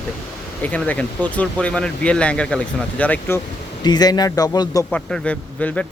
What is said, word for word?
এখানে দেখেন প্রচুর পরিমাণের বিয়ের লেহেঙ্গার কালেকশন আছে। যারা একটু ডিজাইনার ডবল দোপাট্টার ভেলভেট